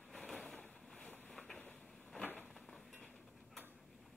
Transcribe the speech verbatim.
(no speech)